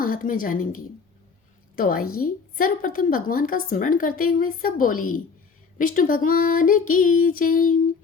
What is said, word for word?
हाथ में जानेंगे। तो आइए सर्वप्रथम भगवान का स्मरण करते हुए सब बोलिए विष्णु भगवान की जय।